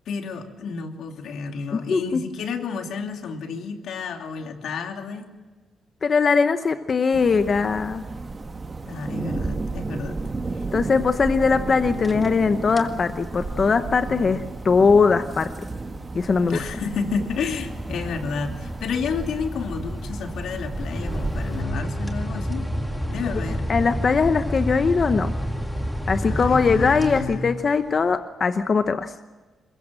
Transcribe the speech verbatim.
Pero no puedo creerlo. Y ni siquiera como estar en la sombrita o en la tarde. Pero la arena se pega. Ay, es verdad, es verdad. Entonces vos salís de la playa y tenés arena en todas partes. Y por todas partes es todas partes. Y eso no me gusta. Es verdad. Pero ya no tienen como duchas afuera de la playa como para lavarse o algo así. Debe haber. En las playas en las que yo he ido, no. Así como llegáis y así te echáis todo, así es como te vas.